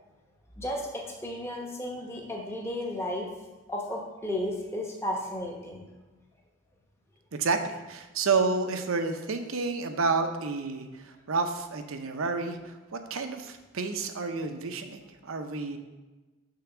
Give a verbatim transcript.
Just experiencing the everyday life of a place is fascinating. Exactly. So, if we're thinking about a rough itinerary, what kind of pace are you envisioning? Are we